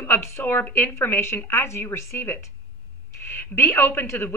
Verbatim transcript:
Absorb information as you receive it. Be open to the